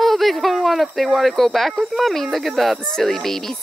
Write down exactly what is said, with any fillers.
Oh, they don't want to, they want to go back with mommy. Look at that, the silly babies.